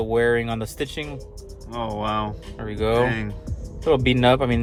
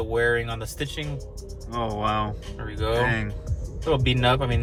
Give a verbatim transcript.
wearing on the stitching. Oh wow. There we go. Dang. A little beaten up. I mean,